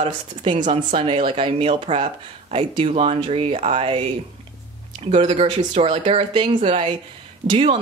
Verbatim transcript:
lot of things on Sunday, like I meal prep, I do laundry, I go to the grocery store. Like there are things that I do on